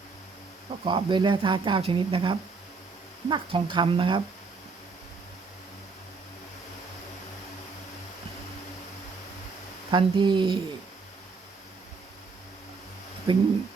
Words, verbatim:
ประกอบด้วยแร่ธาตุเก้าชนิดนะครับหนักทองคำนะครับท่านที่เป็น